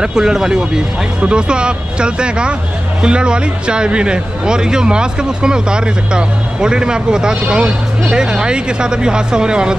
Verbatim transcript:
कुल्हड़ वाली वो भी। तो दोस्तों आप चलते हैं कहाँ, कुल्हड़ वाली चाय पीने। और जो मास्क है उसको मैं उतार नहीं सकता, ऑलरेडी मैं आपको बता चुका हूँ। एक भाई के साथ अभी हादसा होने वाला था।